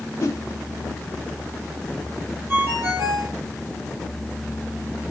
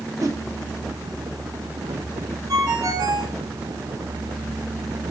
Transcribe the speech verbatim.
(no speech)